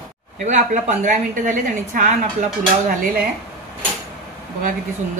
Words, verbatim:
हे बघा आपला पंधरा मिनिटं झालेत आणि छान आपला पुलाव झालेला आहे बघा किती सुंदर